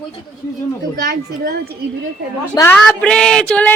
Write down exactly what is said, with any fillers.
বাপরে চলে